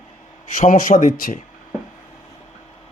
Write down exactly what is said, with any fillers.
সমস্যা দিচ্ছে।